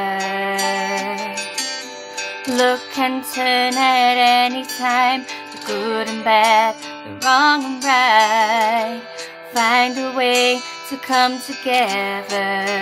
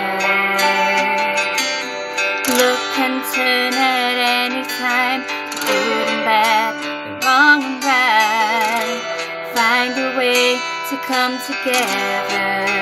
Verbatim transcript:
Look and turn at any time, the good and bad, the wrong and right. Find a way to come together.